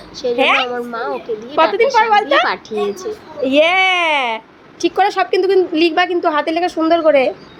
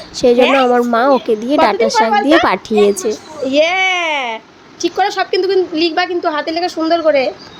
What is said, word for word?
সেই জন্য আমার মা ওকে দিয়ে ডাঁটা শাক দিয়ে পাঠিয়েছে। ইয়ে ঠিক করে সব কিন্তু লিখবা কিন্তু হাতে লেখা সুন্দর করে।